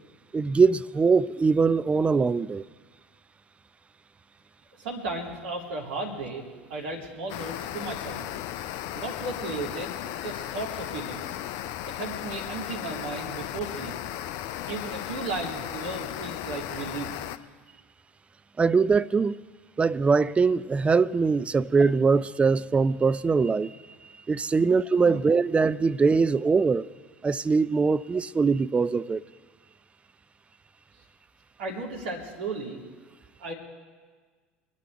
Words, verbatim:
It gives hope even on a long day. Sometimes, after a hard day, I write small notes to myself. Not work related, just thoughts or feelings. It helps me empty my mind before sleep. Even a few lines alone feels like relief. I do that too. Like writing help me separate work stress from personal life. It signals to my brain that the day is over. I sleep more peacefully because of it. I notice that slowly. I